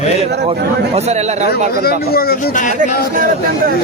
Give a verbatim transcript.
sir ಎಲ್ಲ round ಮಾಡ್ಕೊಂಡು